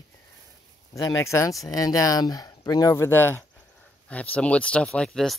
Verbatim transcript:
Does that make sense? And um, bring over the, I have some wood stuff like this